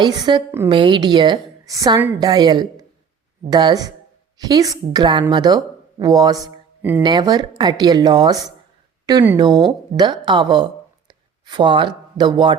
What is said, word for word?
Isaac made a sundial. Thus, his grandmother was never at a loss to know the hour, for the water